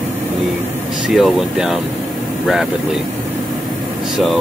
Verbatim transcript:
The C L went down rapidly. So